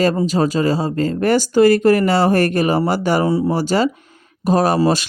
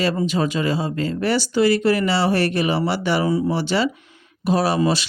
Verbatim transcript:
এবং ঝরঝরে হবে। ব্যাস তৈরি করে নেওয়া হয়ে গেল আমার দারুণ মজার ঘরোয়া মশলা।